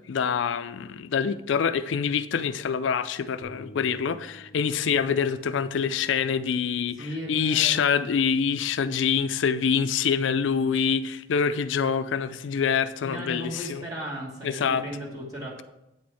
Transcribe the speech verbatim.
da, da Victor, e quindi Victor inizia a lavorarci per guarirlo e inizi a vedere tutte quante le scene di Sì, è Isha, vero. di Isha, Jinx e Vi insieme a lui, loro che giocano, che si Gli divertono, danno comunque bellissimo. speranza che si Esatto. riprenda tutto. Era